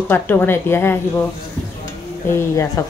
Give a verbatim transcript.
সোৱাদটো মানে এতিয়াহে আহিব। এইয়া চাওক